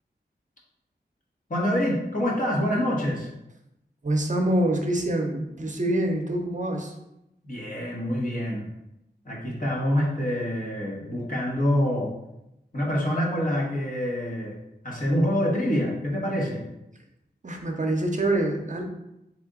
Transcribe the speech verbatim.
Juan David, ¿cómo estás? Buenas noches. ¿Cómo estamos, Cristian? Yo estoy bien, ¿y tú cómo vas? Bien, muy bien. Aquí estamos este, buscando una persona con la que hacer un juego de trivia. ¿Qué te parece? Uf, me parece chévere. Dale.